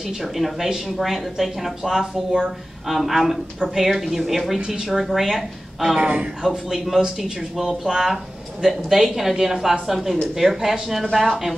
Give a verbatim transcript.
Teacher Innovation Grant that they can apply for. Um, I'm prepared to give every teacher a grant. Um, hopefully most teachers will apply. That they can identify something that they're passionate about, and